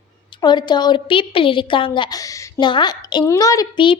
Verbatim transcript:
ஒருத்த ஒரு பீப்புள் இருக்காங்க. நான் இன்னொரு பீப்